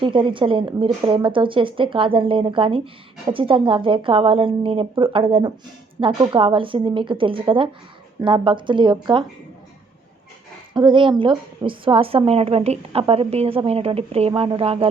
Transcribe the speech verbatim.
స్వీకరించలేను. మీరు ప్రేమతో చేస్తే కాదనలేను, కానీ ఖచ్చితంగా అవే కావాలని నేను ఎప్పుడు అడగను. నాకు కావాల్సింది మీకు తెలుసు కదా, నా భక్తుల యొక్క హృదయంలో విశ్వాసమైనటువంటి అపరిమితమైనటువంటి ప్రేమ అనురాగాలు